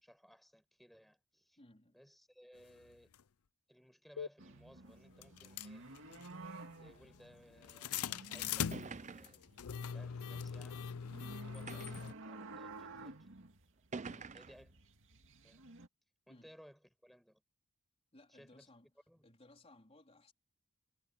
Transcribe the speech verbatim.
شرحه احسن كده يعني. إمم. بس آآ المشكلة بقى في المواظبة، إن أنت ممكن إيه زي يقول ده هي دي عيب فاهم؟ وأنت إيه إمم. رأيك في الكلام ده بقى؟ لأ شايف نفس الدراسة عن الكده برضه؟ الدراسة عن بُعد أحسن.